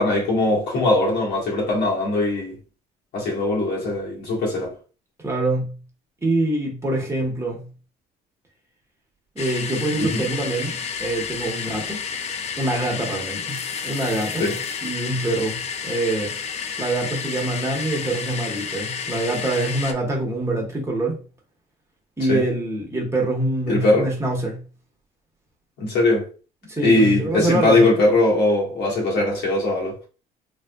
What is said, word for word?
ahí como, como adorno nomás, siempre están nadando y haciendo boludeces ahí en su pecera. Claro. Y, por ejemplo, eh, yo por ejemplo tengo también, eh, tengo un gato, una gata realmente, una gata Sí. y un perro. Eh, la gata se llama Nami y el perro se llama Dieter. La gata es una gata común, ¿verdad? Tricolor. Y Sí. el, y el perro es ¿Y el un, un perro? schnauzer. ¿En serio? Sí, un ¿Y es schnauzer simpático el alemán. perro o, o hace cosas graciosas o algo?